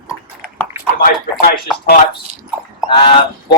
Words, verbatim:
the most precocious types. Um,